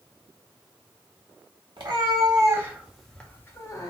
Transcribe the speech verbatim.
(no speech)